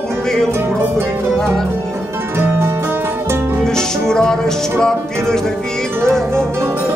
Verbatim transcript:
por dele brota de carne, de chorar as chorapiras da vida.